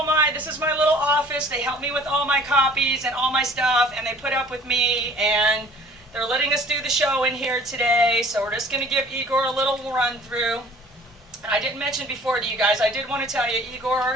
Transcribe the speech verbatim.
My, this is my little office. They help me with all my copies and all my stuff, and they put up with me, and they're letting us do the show in here today, so we're just going to give Igor a little run through. And I didn't mention before to you guys, I did want to tell you, Igor